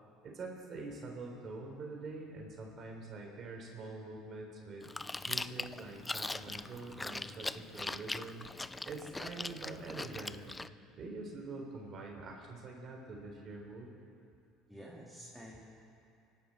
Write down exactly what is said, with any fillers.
It sets a subtle tone for the day, and sometimes I pair small movements with music like tapping my foot or stretching to a rhythm. It's tiny but energetic. Do you use little combined actions like that to lift your mood? Yes, and